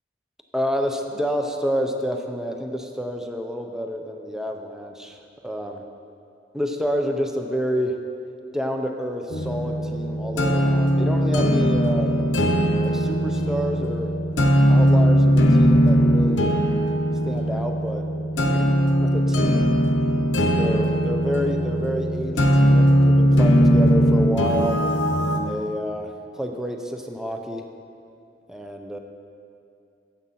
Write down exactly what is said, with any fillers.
Uh, the Dallas Stars, definitely. I think the Stars are a little better than the Avalanche. Um, the Stars are just a very down-to-earth, solid team all the way around. They don't really have any uh, like superstars or outliers in the team that really stand out, but with the team, they're, they're very they're very aged team. They've been playing together for a while. They uh, play great system hockey, and. Uh,